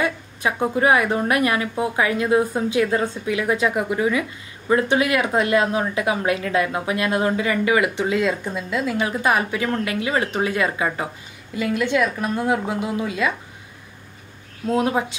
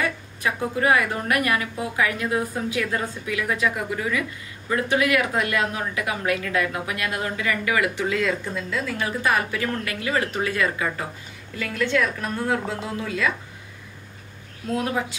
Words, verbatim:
ചക്കക്കുരു ആയതുകൊണ്ട് ഞാനിപ്പോൾ കഴിഞ്ഞ ദിവസം ചെയ്ത റെസിപ്പിയിലൊക്കെ ചക്കക്കുരുവിന് വെളുത്തുള്ളി ചേർത്തല്ല എന്ന് പറഞ്ഞിട്ട് കംപ്ലൈൻറ്റ് ഉണ്ടായിരുന്നു. അപ്പോൾ ഞാനതുകൊണ്ട് രണ്ട് വെളുത്തുള്ളി ചേർക്കുന്നുണ്ട്. നിങ്ങൾക്ക് താല്പര്യമുണ്ടെങ്കിൽ വെളുത്തുള്ളി ചേർക്കാം കേട്ടോ, ഇല്ലെങ്കിൽ ചേർക്കണം എന്ന് നിർബന്ധമൊന്നുമില്ല. മൂന്ന് പച്ച